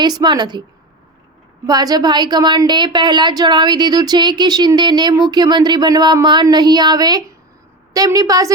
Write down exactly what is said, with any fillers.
રેસમાં નથી. ભાજપ હાઈકમાન્ડે પહેલા જ જણાવી દીધું છે કે શિંદેને મુખ્યમંત્રી બનવામાં નહીં આવે. તેમની પાસે